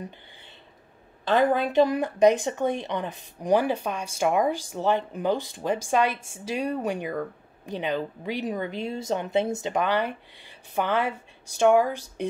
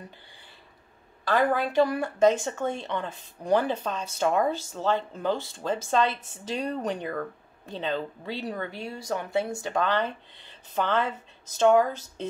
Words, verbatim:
I rank them basically on a one to five stars, like most websites do when you're, you know, reading reviews on things to buy. Five stars is